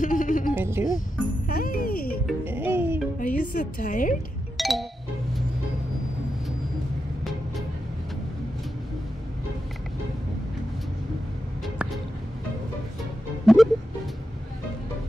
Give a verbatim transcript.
Hello. Hi. Hey. Are you so tired?